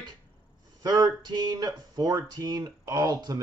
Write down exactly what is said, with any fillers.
thirteen fourteen Ultimate.